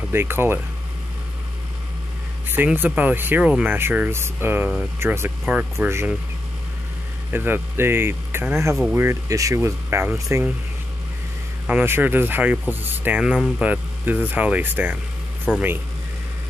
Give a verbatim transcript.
they call it. Things about Hero Mashers, uh, Jurassic Park version, is that they kind of have a weird issue with balancing. I'm not sure this is how you're supposed to stand them, but this is how they stand for me.